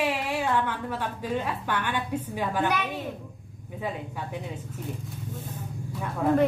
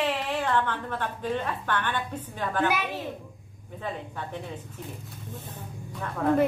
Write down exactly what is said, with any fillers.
Eh, kalau mantu mata betul es pangan habis bismillahirrahmanirrahim. Misalnya saat ini resepsi. Enggak